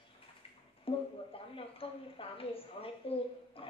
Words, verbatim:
mười của tám là không, tám mười sáu hai mươi tư.